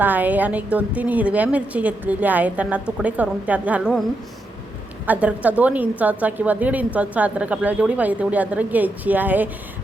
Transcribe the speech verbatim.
पत्ता आहे आणि एक दोन तीन हिरव्या मिरची घेतलेली आहे. त्यांना तुकडे करून त्यात घालून अद्रकचा दोन इंचाचा किंवा दीड इंचाचा अद्रक आपल्याला जेवढी पाहिजे तेवढी अद्रक घ्यायची आहे.